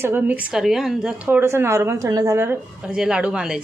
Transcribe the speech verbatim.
सगळं मिक्स करूया आणि जर थोडंसं नॉर्मल थंड झाल्यावर जे लाडू बांधायचे.